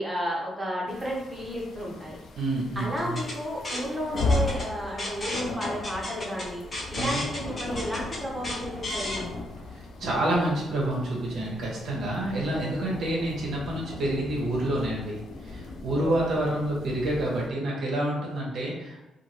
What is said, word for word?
ఆహ్, ఒక different feel ఇస్తూ ఉంటాయి. హ్మ్. హ్మ్. అలా మీకు ఊర్లో ఉండే ఆహ్, అంటే ఊర్లో పాడే పాటలు గాని, ఇలాంటివి మిమ్మల్ని ఎలాంటి ప్రభావం చూపించాయి? చాలా మంచి ప్రభావం చూపించాయండి ఖచ్చితంగా. ఎలా ఎందుకంటే నేను చిన్నప్పటి నుంచి పెరిగింది ఊర్లోనే అండి. ఊరు వాతావరణంలో పెరిగా కాబట్టి నాకెలా ఉంటుందంటే